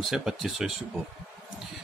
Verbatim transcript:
से पच्चीस सौ ईस्वी पूर्व।